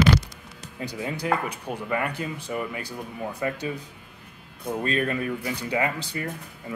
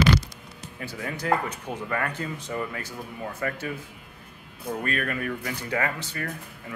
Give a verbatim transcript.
into the intake, which pulls a vacuum, so it makes it a little bit more effective. Where we are going to be venting to atmosphere, and